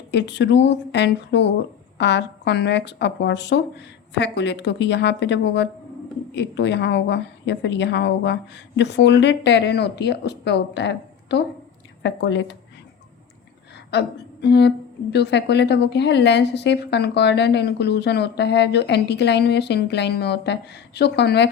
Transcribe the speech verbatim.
its roof and floor are convex upwards, so फेकुलेट, क्योंकि यहाँ पे जब होगा एक तो यहाँ होगा या फिर यहाँ होगा, जो फोल्डेड टेरेन होती है उस पर होता है तो फेकुलेट। अब जो फेकुलेट है वो क्या है, लेंस शेप कंकॉर्डेंट इंक्लूजन होता है, जो एंटीक्लाइन में या सिंक्लाइन में होता है। सो कॉन्वेक्स